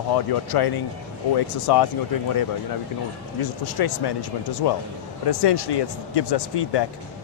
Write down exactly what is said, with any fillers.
how hard you're training or exercising or doing whatever. You know, we can use it for stress management as well. But essentially, it gives us feedback